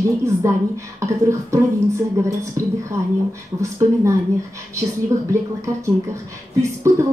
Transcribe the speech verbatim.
изданий, о которых в провинциях говорят с придыханием, в воспоминаниях, в счастливых блеклых картинках. Ты испытывал